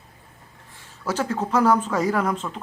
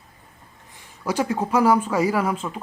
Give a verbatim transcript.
어차피 곱하는 함수가 a라는 함수랑 똑같아요.